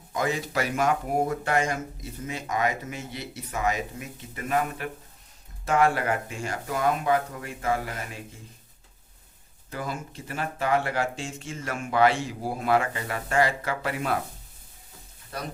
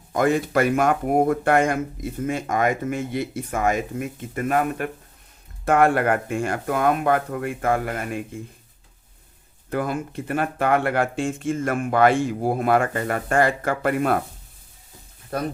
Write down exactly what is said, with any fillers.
और ये परिमाप वो होता है, हम इसमें आयत में ये इस आयत में कितना मतलब तार लगाते हैं। अब तो आम बात हो गई तार लगाने की, तो हम कितना तार लगाते हैं इसकी लंबाई वो हमारा कहलाता है आयत का परिमाप।